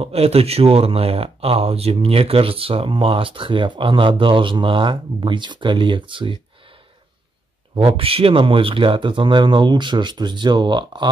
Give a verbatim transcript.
Это черная Audi, мне кажется, must have. Она должна быть в коллекции. Вообще, на мой взгляд, это, наверное, лучшее, что сделала